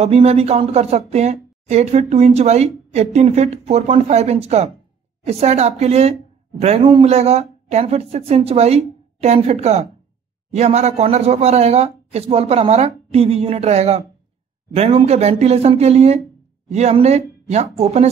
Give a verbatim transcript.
अभी में भी काउंट कर सकते हैं। Eight feet to inch by eighteen feet four point five inch का। इस साइड आपके लिए ड्राइंग रूम मिलेगा ten feet six inch by ten feet का। ये हमारा कॉर्नर सोफा रहेगा। इस वॉल पर हमारा टीवी यूनिट रहेगा। ड्राइंग रूम के वेंटिलेशन के लिए ये हमने यहाँ ओपन